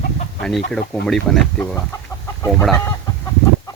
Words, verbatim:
आणि इकडं कोंबडी पण आहेत, ते बघा कोंबडा